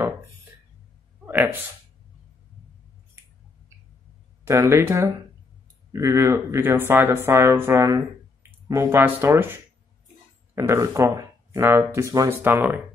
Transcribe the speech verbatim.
apps. Then later we will we can find the file from mobile storage and then record. Now this one is downloading.